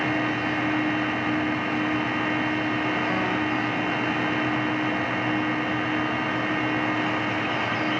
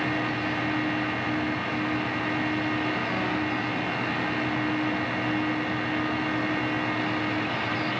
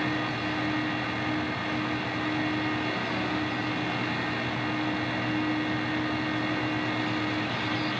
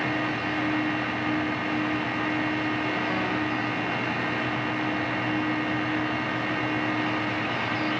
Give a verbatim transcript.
(no speech)